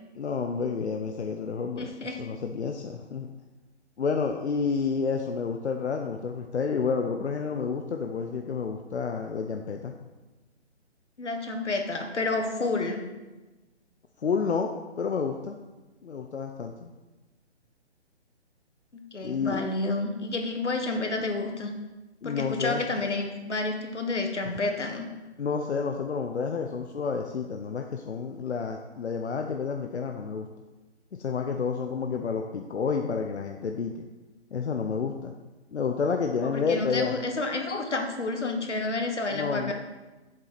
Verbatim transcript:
No, hombre, que ya pensé que tú eres hombre. Eso no se piensa. Bueno, y eso, me gusta el rap, me gusta el freestyle. Y bueno, ¿qué otro género me gusta? Te puedo decir que me gusta la champeta. La champeta, pero full. Full no, pero me gusta. Me gusta bastante. Ok, Y válido. ¿Y qué tipo de champeta te gusta? Porque he no sé, escuchado que también hay varios tipos de champeta, ¿no? no sé, no sé, pero me gustan esas que son suavecitas, no las que son la, la llamada champeta africana, no me gusta. Esas más que todo son como que para los picos y para que la gente pique. Esa no me gusta. Me gusta la que O tienen porque no letra te... ya. Eso, a mí me gustan full, son chéveres, se bailan No, bacán.